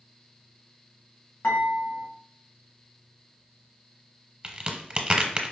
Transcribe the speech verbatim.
(no speech)